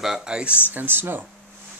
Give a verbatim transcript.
about ice and snow.